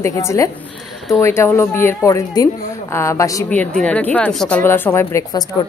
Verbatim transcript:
দেখেছিলেন। তো এটা হলো বিয়ের পরের দিন, বাসি বিয়ের দিন আর কি। তো সকালবেলা সবাই ব্রেকফাস্ট করতে